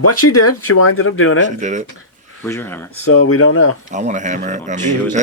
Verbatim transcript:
What she did, she winded up doing it. She did it. Where's your hammer? So we don't know. I want a hammer. I mean,